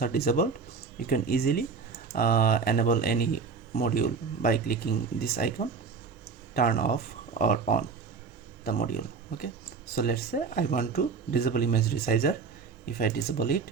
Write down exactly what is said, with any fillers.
are disabled, you can easily uh, enable any module by clicking this icon, turn off or on the module. Okay, so let's say I want to disable image resizer. If I disable it,